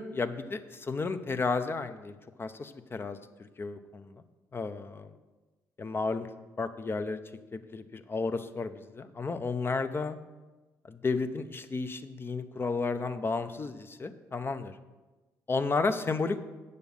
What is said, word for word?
Ya, bir de sanırım terazi aynı değil. Çok hassas bir terazi Türkiye bu konuda. Aaa, ya, malum çok farklı yerlere çekilebilir bir aurası var bizde ama onlarda a devletin işleyişi dini kurallardan bağımsız ise tamamdır. Onlarda sembolik